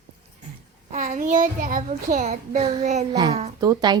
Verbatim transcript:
আমিও যাবো খেলতে মেলা। তো তাই